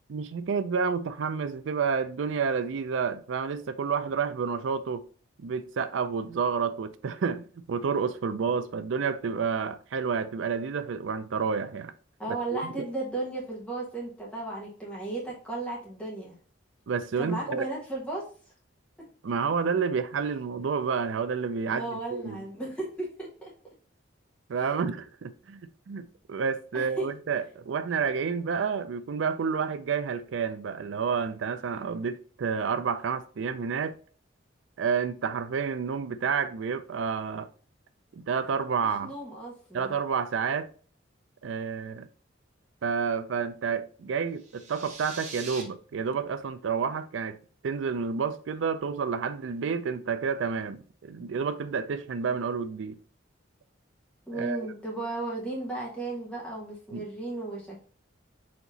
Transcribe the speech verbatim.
مش حكاية بقى متحمس، بتبقى الدنيا لذيذة فاهم، لسه كل واحد رايح بنشاطه، بتسقف وتزغرط وت... وترقص في الباص، فالدنيا بتبقى حلوة يعني، بتبقى لذيذة في... وانت رايح يعني. اه، بس ولعت انت الدنيا في الباص انت، طبعا اجتماعيتك ولعت الدنيا. بس كان وانت، معاكم بنات في الباص؟ ما هو ده اللي بيحل الموضوع بقى يعني، هو ده اللي اه، بيعدي ولع. الدنيا فاهم. بس وانت واحنا راجعين بقى بيكون بقى كل واحد جاي هلكان بقى، اللي هو انت مثلا قضيت اربع خمس ايام هناك، آه، انت حرفيا النوم بتاعك بيبقى تلات مفيش اربع نوم تلات اصلا. اربع ساعات. آه، ف... فانت جاي الطاقة بتاعتك يا دوبك يا دوبك اصلا تروحك يعني، تنزل من الباص كده توصل لحد البيت انت كده تمام، يا دوبك تبدأ تشحن بقى من اول وجديد. آه، امم تبقوا واخدين بقى تاني بقى ومسمرين وشك.